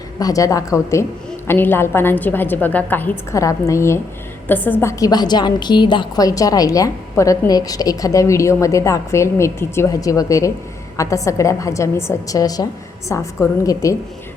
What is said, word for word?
भाज्या दाखवते. आणि लाल पानांची भाजी बघा काहीच खराब नाही आहे. तसंच बाकी भाज्या आणखी दाखवायच्या राहिल्या, परत नेक्स्ट एखाद्या व्हिडिओमध्ये दाखवेल मेथीची भाजी वगैरे. आता सगळ्या भाज्या मी स्वच्छ अशा साफ करून घेते.